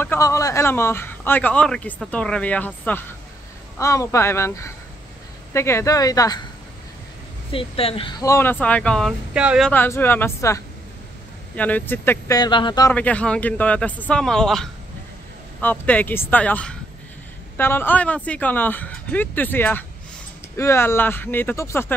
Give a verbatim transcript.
Alkaa olla elämää aika arkista Torreviehassa. Aamupäivän tekee töitä. Sitten lounasaikaan käy jotain syömässä. Ja nyt sitten teen vähän tarvikehankintoja tässä samalla apteekista. Ja täällä on aivan sikana hyttysiä yöllä. Niitä tupsahtelee